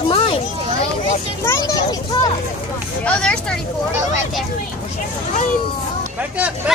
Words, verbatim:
Mine. Mine doesn't talk. Oh, there's thirty-four. Oh, right there. Back up.